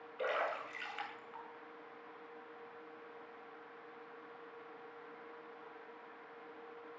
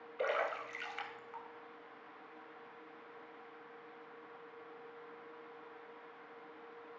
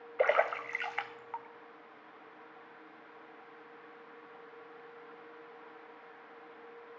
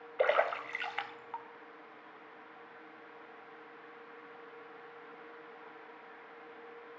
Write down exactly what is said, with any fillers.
(no speech)